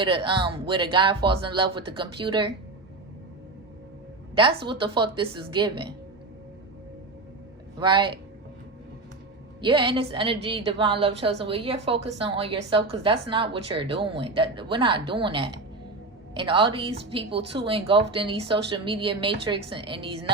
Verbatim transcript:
a, um, where the guy falls in love with the computer. That's what the fuck this is giving. Right? You're in this energy, divine love chosen, where you're focusing on yourself, because that's not what you're doing. That we're not doing that. And all these people too engulfed in these social media matrix and, and these